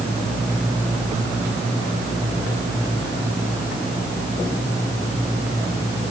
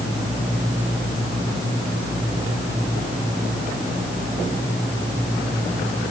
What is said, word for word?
(no speech)